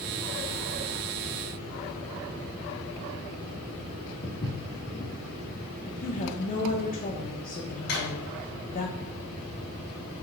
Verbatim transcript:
You have no other trouble, said the dog. That